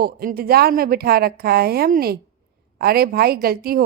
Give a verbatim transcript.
इंतज़ार में बिठा रखा है हमने। अरे भाई गलती हो